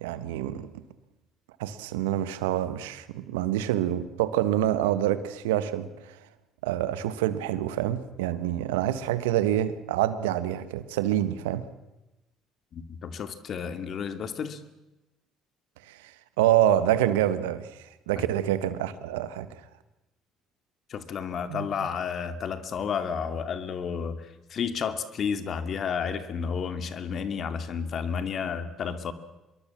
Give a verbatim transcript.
يعني حاسس ان انا مش ه... مش ما عنديش الطاقة ان انا اقعد اركز فيه عشان آه، اشوف فيلم حلو، فاهم؟ يعني انا عايز حاجة كده ايه اعدي عليها كده تسليني، فاهم؟ طب شفت انجلوريوس باسترز؟ اه، ده كان جامد اوي. ده كده كده كان احلى حاجة. شفت لما طلع ثلاث صوابع وقال له ثري shots بليز، بعديها عرف ان هو مش الماني علشان في المانيا ثلاث صوابع.